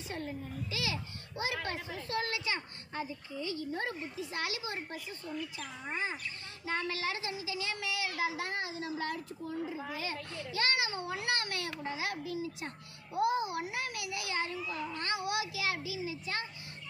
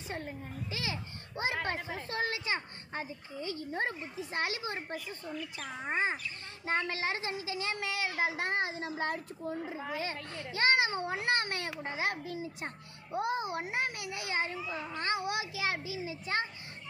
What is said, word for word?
சொல்லுங்கன்ட்டு ஒரு பசு சொல்லுச்சான். அதுக்கு இன்னொரு புத்திசாலி ஒரு பசு சொல்லிச்சான், நாம எல்லாரும் தனித்தனியா மேயறதால் தான் அது நம்மள அடிச்சு கொன்றுது, ஏன் நம்ம ஒன்னா மேயக்கூடாது அப்படின்னுச்சான். ஓ ஒன்னா மேய்ந்தா யாரும் போவான், ஓகே அப்படின்னு